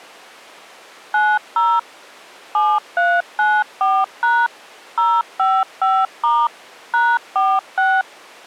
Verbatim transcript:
(no speech)